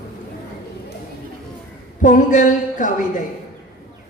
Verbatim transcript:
பொங்கல் கவிதை.